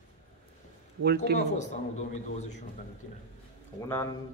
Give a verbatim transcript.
Ultim... Cum a fost anul două mii douăzeci și unu pentru tine? Un an